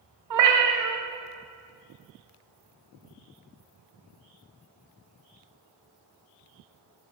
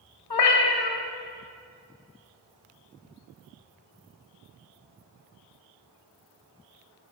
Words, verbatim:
(no speech)